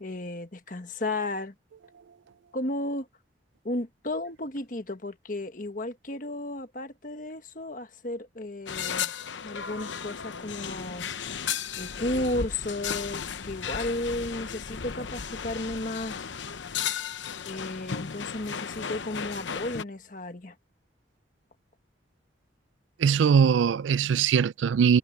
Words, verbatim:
eh, descansar, como un todo un poquitito, porque igual quiero, aparte de eso, hacer eh, algunas cosas como eh, cursos, que igual necesito capacitarme más, eh, entonces necesito como apoyo en esa área. Eso, eso es cierto. A mí